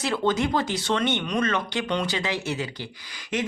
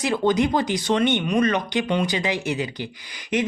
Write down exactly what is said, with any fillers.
রাশির অধিপতি শনি মূল লক্ষ্যে পৌঁছে দেয় এদেরকে এদের